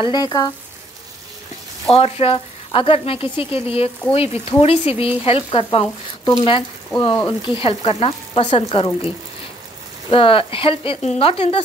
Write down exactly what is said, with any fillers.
डालने का। और अगर मैं किसी के लिए कोई भी थोड़ी सी भी हेल्प कर पाऊँ तो मैं उनकी हेल्प करना पसंद करूँगी। Help not in the